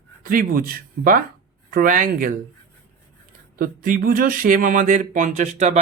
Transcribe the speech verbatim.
ত্রিভুজ বা ট্রায়াঙ্গেল। তো ত্রিভুজও সেম আমাদের পঞ্চাশটা